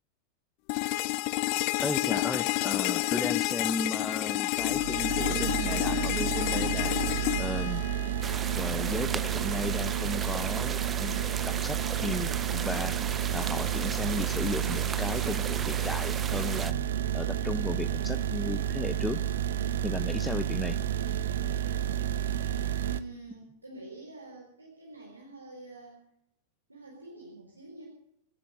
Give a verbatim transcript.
Ê Trà ơi, ờ, tôi đang xem ờ, cái chương trình trên nhà đài họ đưa trên đây là ờ, ờ, giới trẻ hiện nay đang không có ừ, đọc sách nhiều và ờ, họ chuyển sang việc sử dụng những cái công cụ hiện đại hơn là ờ, tập trung vào việc đọc sách như thế hệ trước. Thì bạn nghĩ sao về chuyện này? Ừm, tôi nghĩ ờ, cái cái này nó hơi ờ, nó hơi phiến diện một xíu nha.